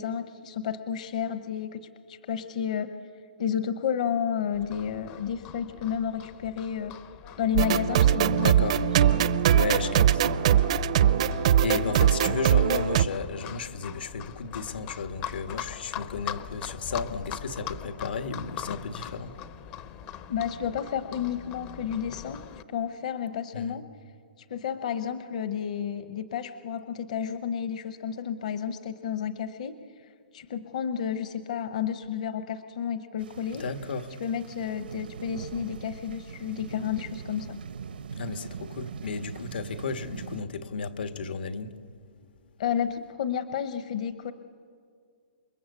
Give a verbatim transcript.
qui sont pas trop chers, des que tu p tu peux acheter, heu, des autocollants, heu, des, heu, des feuilles, tu peux même en récupérer, heu, dans les magasins, tu sais, des D'accord. Ouais, je capte. Et bah, en fait, si tu veux, genre, moi moi, j'a genre, moi, je faisais je fais beaucoup de dessins, tu vois? Donc heu, moi, je suis je m'y connais un peu sur ça. Donc est-ce que c'est à peu près pareil ou c'est un peu différent? Bah, tu dois pas faire uniquement que du dessin, tu peux en faire, mais pas Mmh seulement. mh. Tu peux faire, par exemple, heu, des des pages pour raconter ta journée, des choses comme ça. Donc par exemple, si tu as été dans un café, tu peux prendre, heu, je sais pas, un dessous de verre en carton et tu peux le coller. D'accord. Tu peux mettre, heu, de tu peux dessiner des cafés dessus, des grains, des choses comme ça. Ah mais c'est trop cool. Mais du coup, tu as fait quoi, je du coup, dans tes premières pages de journaling? Heu, la toute première page, j'ai fait des coll